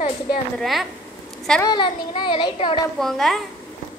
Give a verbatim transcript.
வச்சுட்டே வந்துடுறேன். சர்வரில் இருந்தீங்கன்னா எலைட்டோட போங்க.